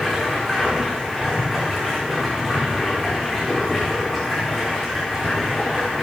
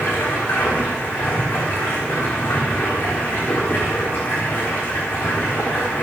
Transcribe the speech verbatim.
(no speech)